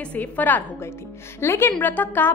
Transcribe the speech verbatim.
से फरार हो गए थे। लेकिन मृतक का